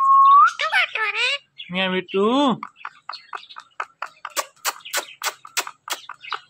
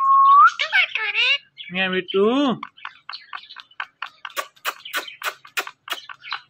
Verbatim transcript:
Mia Bittu